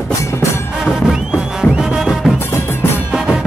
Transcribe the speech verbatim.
(no speech)